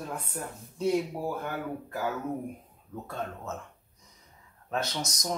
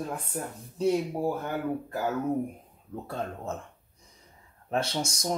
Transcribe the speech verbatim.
Ma sœur Déborah Lucalou. Lucalou, voilà. La chanson